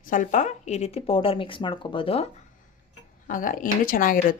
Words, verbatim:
ಸ್ವಲ್ಪ ಈ ರೀತಿ ಪೌಡರ್ ಮಿಕ್ಸ್ ಮಾಡ್ಕೋಬೋದು, ಆಗ ಇನ್ನೂ ಚೆನ್ನಾಗಿರುತ್ತೆ.